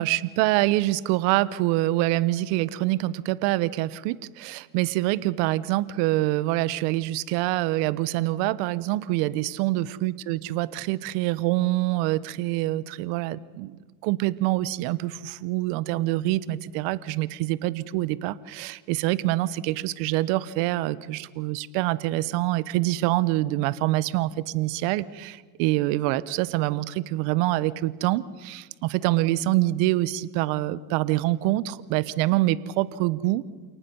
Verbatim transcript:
Je suis pas allée jusqu'au rap ou, heu, ou à la musique électronique, en tout cas pas avec la flûte. Mais c'est vrai que, par exemple, heu, voilà, je suis allée jusqu'à, heu, la bossa nova, par exemple, où il y a des sons de flûte, heu, tu vois, très, très ronds, heu, très, heu, très voilà, complètement aussi un peu foufou en termes de rythme et cetera, que je maîtrisais pas du tout au départ. Et c'est vrai que maintenant, c'est quelque chose que j'adore faire, heu, que je trouve super intéressant et très différent de de ma formation, en fait, initiale. Et heu, et voilà, tout ça, ça m'a montré que vraiment avec le temps, en fait, en me laissant guider aussi par, heu, par des rencontres, bah, finalement mes propres goûts